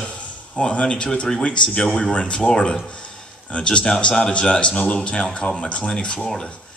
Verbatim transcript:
oh, honey, two or three weeks ago we were in Florida, uh, just outside of Jacksonville, a little town called McClenny, Florida.